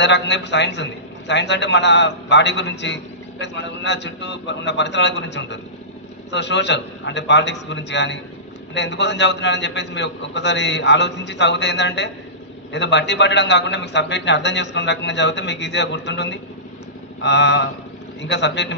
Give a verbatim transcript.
అదే రకంగా ఇప్పుడు సైన్స్ ఉంది. సైన్స్ అంటే మన బాడీ గురించి ప్లస్ మన ఉన్న చుట్టూ ఉన్న పరిసరాల గురించి ఉంటుంది. సో సోషల్ అంటే పాలిటిక్స్ గురించి కానీ అంటే ఎందుకోసం చదువుతున్నానని చెప్పేసి మీరు ఒక్కసారి ఆలోచించి చదివితే ఏంటంటే ఏదో బట్టి పట్టడం కాకుండా మీకు సబ్జెక్ట్ని అర్థం చేసుకున్న రకంగా చదివితే మీకు ఈజీగా గుర్తుంటుంది. ఇంకా సబ్జెక్ట్ని